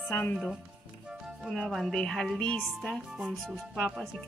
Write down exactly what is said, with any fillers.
Pasando una bandeja lista con sus papas y